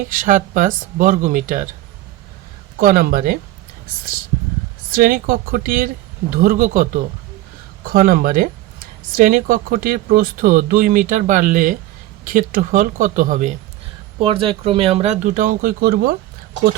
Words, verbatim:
সাত পাঁচ বর্গমিটার। ক নম্বরে শ্রেণীকক্ষটির দৈর্ঘ্য কত? খ নম্বরে শ্রেণীকক্ষটির প্রস্থ দুই মিটার বাড়লে ক্ষেত্রফল কত হবে? পর্যায়ক্রমে আমরা দুটো অঙ্কই করব।